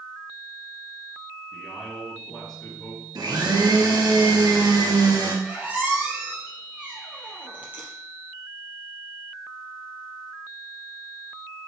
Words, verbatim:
The Isle of Blasted Hope.